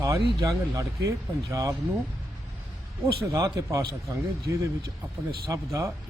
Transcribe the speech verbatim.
ਸਾਰੀ ਜੰਗ ਲੜ ਕੇ ਪੰਜਾਬ ਨੂੰ ਉਸ ਰਾਹ ਤੇ ਪਾ ਸਕਾਂਗੇ ਜਿਹਦੇ ਵਿੱਚ ਆਪਣੇ ਸਭ ਦਾ